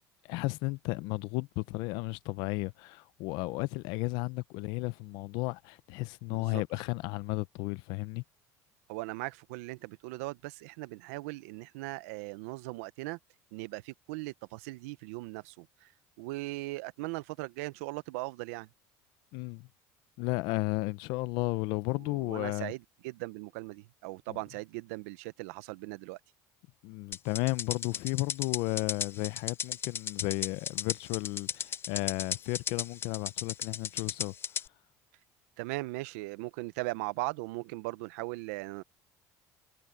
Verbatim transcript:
حاسس ان انت مضغوط بطريقة مش طبيعية، واوقات الاجازة عندك قليلة في الموضوع، تحس ان هو هيبقى بالظبط. خانقة على المدى الطويل، فاهمني؟ هو انا معاك في كل اللي انت بتقوله دوت، بس احنا بنحاول ان احنا آه، ننظم وقتنا، ان يبقى فيه كل التفاصيل دي في اليوم نفسه. واتمنى الفتره الجايه ان شاء الله تبقى افضل يعني. مم. لا، آه ان شاء الله. ولو برضو وانا آه سعيد جدا بالمكالمه دي، او طبعا سعيد جدا بالشات اللي حصل بينا دلوقتي. م، تمام. برضو في برضو آه زي حاجات ممكن، زي فيرتشوال فير كده، ممكن ابعتهولك ان احنا نشوفه سوا. تمام ماشي، ممكن نتابع مع بعض، وممكن برضو نحاول